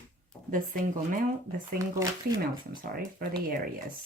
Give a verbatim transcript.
the single male, the single females, I'm sorry, for the areas.